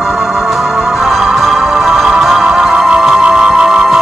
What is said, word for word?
(no speech)